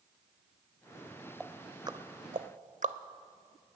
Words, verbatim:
(no speech)